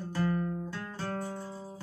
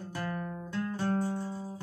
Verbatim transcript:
(no speech)